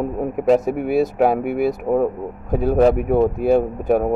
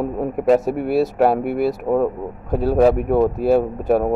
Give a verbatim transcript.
उनके पैसे भी वेस्ट, टाइम भी वेस्ट और खजल खराबी जो होती है बेचारों को